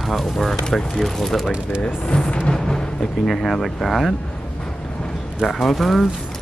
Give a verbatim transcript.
how it works. Like, do you hold it like this? Like in your hand like that? Is that how it goes?